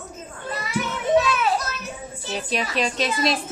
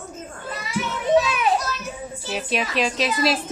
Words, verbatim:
Oke oke oke, sini.